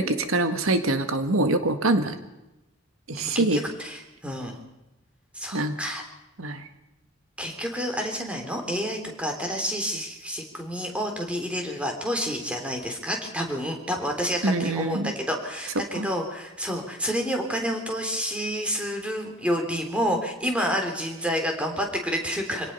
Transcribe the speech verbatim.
だけ力を割いてるのかももうよくわかんないし、結局、うん、そうか、はい、結局あれじゃないの？ エーアイ とか新しい仕組みを取り入れるは投資じゃないですか？多分、多分私が勝手に思うんだけど、だけど、そう、それにお金を投資するよりも、今ある人材が頑張ってくれてるから、